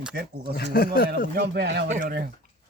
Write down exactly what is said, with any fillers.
เพชรกูกระสุนว่าไงเรากูย่อมแพ้แล้วเดียวเลย